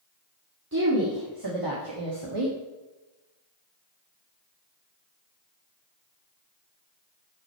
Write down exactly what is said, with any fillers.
"Dear me," said the doctor innocently.